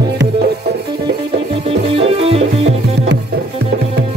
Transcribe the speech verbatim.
(no speech)